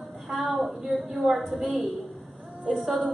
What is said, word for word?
how you're, you are to be is so that